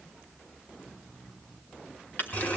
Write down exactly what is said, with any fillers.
(no speech)